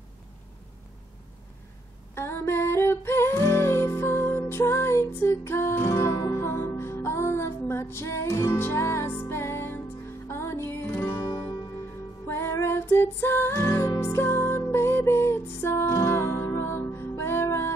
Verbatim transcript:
I'm at a payphone trying to call home. All of my change I spent on you. Where have the times gone, baby? It's all